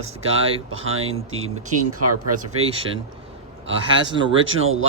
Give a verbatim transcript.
The guy behind the McKean Car Preservation uh, has an original